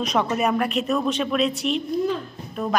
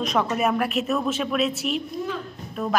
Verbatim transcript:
তো সকলে আমরা খেতেও বসে পড়েছি। তো